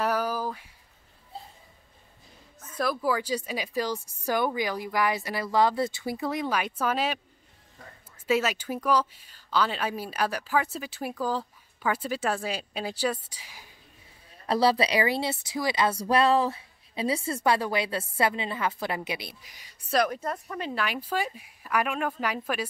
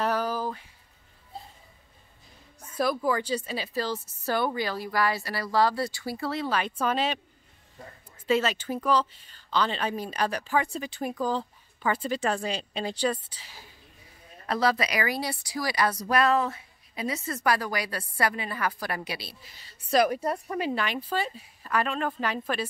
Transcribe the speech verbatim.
Oh, so gorgeous, and it feels so real, you guys. And I love the twinkly lights on it. They like twinkle on it. I mean, other parts of it twinkle, parts of it doesn't. And it just, I love the airiness to it as well. And this is, by the way, the seven and a half foot I'm getting. So it does come in nine foot. I don't know if nine foot is